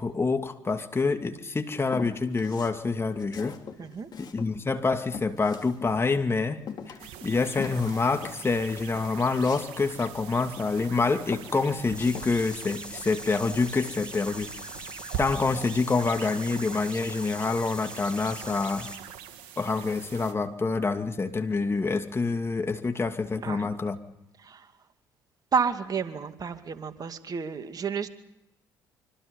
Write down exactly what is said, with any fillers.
ou autre, parce que si tu as l'habitude de jouer à ce genre de jeu, mm-hmm. je ne sais pas si c'est partout pareil, mais j'ai fait une remarque, c'est généralement lorsque ça commence à aller mal et qu'on se dit que c'est, c'est perdu, que c'est perdu. Tant qu'on se dit qu'on va gagner de manière générale, on a tendance à renverser la vapeur dans une certaine mesure. Est-ce que, est-ce que tu as fait cette remarque-là? Pas vraiment, pas vraiment, parce que je ne